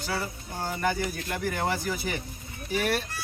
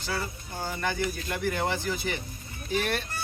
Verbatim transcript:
ના જે જેટલા બી રહેવાસીઓ છે એ